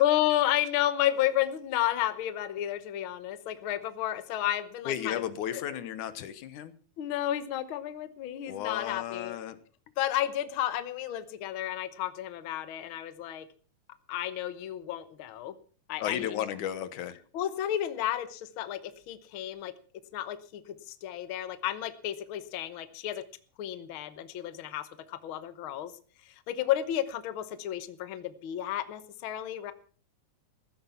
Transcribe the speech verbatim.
Oh, I know my boyfriend's not happy about it either, to be honest, like, right before so I've been, like, Wait, you have a kind boyfriend and you're not taking him? No, he's not coming with me, he's not happy. What? But I did talk I mean, we live together, and I talked to him about it, and I was like, "I I know you won't go. I Oh, I he didn't need" wanna go, okay. Well, it's not even that, it's just that, like, if he came, like, it's not like he could stay there, like, I'm, like, basically staying like, she has a t queen bed, and she lives in a house with a couple other girls. Like, it wouldn't be a comfortable situation for him to be at necessarily, ri